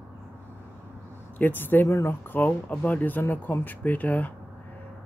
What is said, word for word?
Jetzt ist der Himmel noch grau, aber die Sonne kommt später